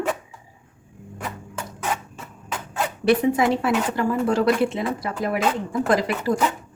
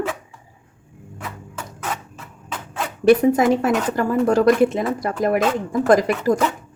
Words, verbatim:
बेसनचं आणि पाण्याचं प्रमाण बरोबर घेतल्यानंतर आपल्या वड्या एकदम परफेक्ट होतात.